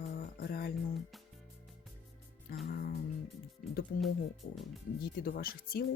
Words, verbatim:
реальну допомогу дійти до ваших цілей.